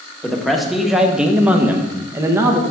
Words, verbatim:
but the prestige I have gained among them, and the novel